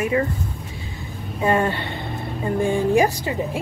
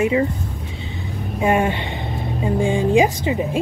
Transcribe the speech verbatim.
later. Uh, and then yesterday